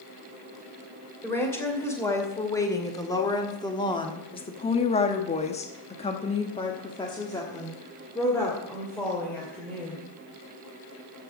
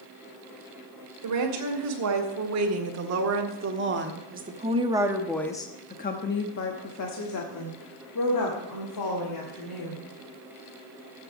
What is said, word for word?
The rancher and his wife were waiting at the lower end of the lawn as the Pony Rider boys, accompanied by Professor Zeppelin, rode up on the following afternoon.